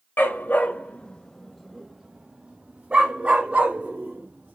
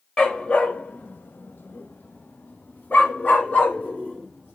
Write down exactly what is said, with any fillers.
(no speech)